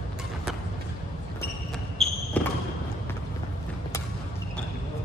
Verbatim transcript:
(no speech)